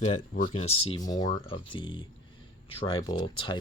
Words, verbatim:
that we're going to see more of the tribal type